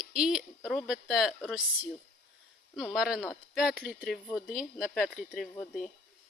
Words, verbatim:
І робите розсіл, ну, маринад. п'ять літрів води, на п'ять літрів води